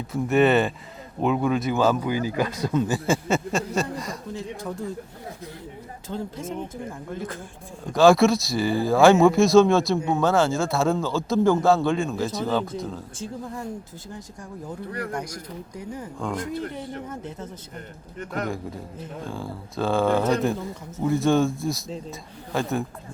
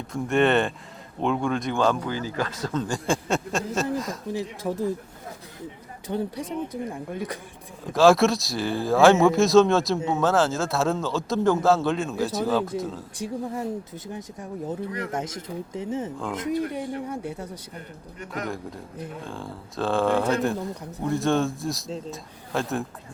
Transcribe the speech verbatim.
근데 얼굴을 지금 안 보이니까 할 수 없네. 이사님 덕분에 저도 저는 폐섬유증은 안 걸릴 것 같아요. 아 그렇지. 아니 뭐 폐섬유증뿐만 아니라 다른 어떤 병도 안 걸리는 거야 지금 아프트는. 지금 한 두 시간씩 하고 여름에 날씨 좋을 때는 어. 휴일에는 한 네다섯 시간 정도. 그래 그래. 그래. 네. 어, 자 하여튼 우리 저, 저 하여튼.